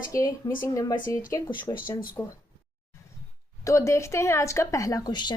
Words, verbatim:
आज के missing number series के कुछ क्वेश्चंस को। तो देखते हैं आज का पहला क्वेश्चन।